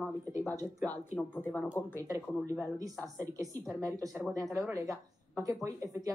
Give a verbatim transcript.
che dei budget più alti non potevano competere con un livello di Sassari che sì, per merito si era guadagnato l'Eurolega, ma che poi effettivamente